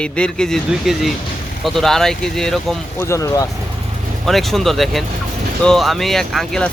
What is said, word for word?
এই দেড় কেজি দুই কেজি কতটা আড়াই কেজি এরকম ওজনেরও আছে, অনেক সুন্দর দেখেন। তো আমি এক আঙ্কেল